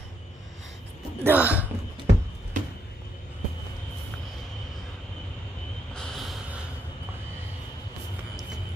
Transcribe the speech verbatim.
Ugh.